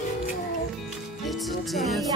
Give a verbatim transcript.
It's a different